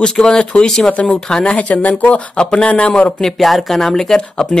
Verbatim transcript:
उसके बाद थोड़ी सी मात्रा में उठाना है चंदन को, अपना नाम और अपने प्यार का नाम लेकर अपने